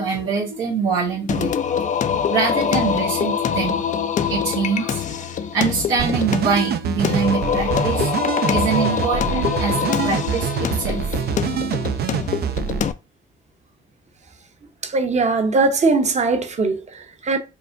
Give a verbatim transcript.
embrace them voluntarily rather than resent them. It seems understanding why behind the practice is as important as the practice itself. Yeah, that's insightful. And